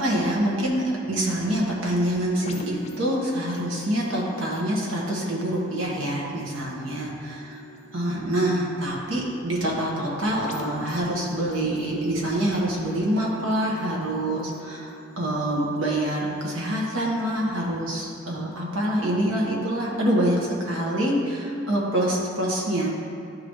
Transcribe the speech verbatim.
Apa ya, mungkin, eee, misalnya perpanjangan SIM itu seharusnya totalnya seratus ribu rupiah ya, misalnya. Eee, nah, tapi di total-total, eee, harus beli misalnya harus beli map lah, harus, eee, bayar kesehatan lah, harus, eee, apalah, inilah, itulah, aduh banyak sekali, eee, plus-plusnya.